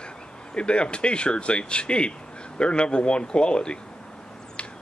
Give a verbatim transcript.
Damn t-shirts ain't cheap. They're number one quality.